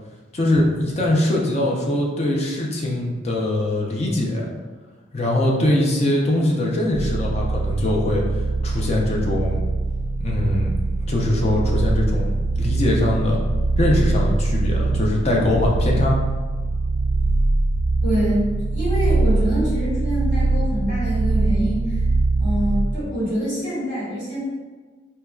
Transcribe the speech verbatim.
就是一旦涉及到说对事情的理解，然后对一些东西的认识的话，可能就会出现这种，嗯，就是说出现这种理解上的、认识上的区别了，就是代沟嘛，偏差。对，因为我觉得其实出现代沟很大的一个原因，嗯，就我觉得现在就现